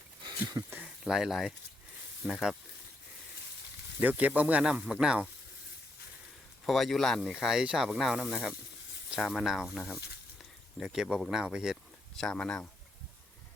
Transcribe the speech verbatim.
หลายๆนะครับเดี๋ยวเก็บเอาเมื่อน้ำบักนาวเพราะว่าอยู่ร้านนี่ขายชาบักนาวน้ำนะครับชามะนาวนะครับเดี๋ยวเก็บเอาบักนาวไปเฮ็ดชามะนาว